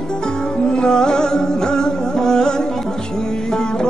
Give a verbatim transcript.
Na na ki